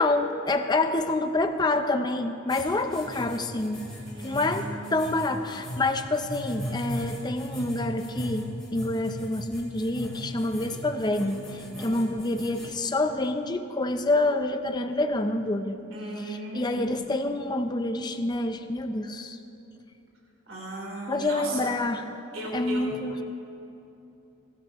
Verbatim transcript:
Não, é, é a questão do preparo também, mas não é tão caro assim, não é tão barato. Mas, tipo assim, é, tem um lugar aqui em Goiás que eu gosto muito de ir, que chama Vespa Veg, que é uma hamburgueria que só vende coisa vegetariana e vegana, hambúrguer. Hum. E aí eles têm um hambúrguer de chinês, que, meu Deus, ah, pode nossa, lembrar, eu, é eu... muito...